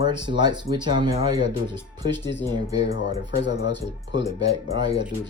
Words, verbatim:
Emergency light switch on, man. All you gotta do is just push this in very hard. At first I thought I should pull it back, but all you gotta do is